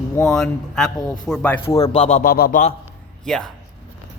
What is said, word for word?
one, Apple four by four, blah, blah, blah, blah, blah. Yeah.